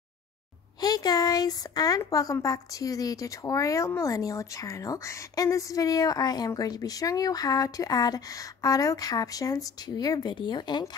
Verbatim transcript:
Hey guys, and welcome back to the Tutorial Millennial channel. In this video, I am going to be showing you how to add auto captions to your video in